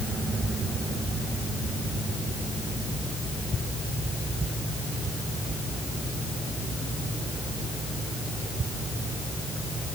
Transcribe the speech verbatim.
(no speech)